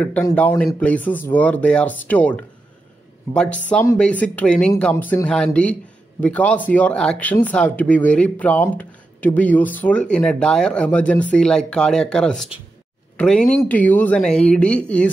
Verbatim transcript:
written down in places where they are stored. But some basic training comes in handy because your actions have to be very prompt to be useful in a dire emergency like cardiac arrest. Training to use an A E D is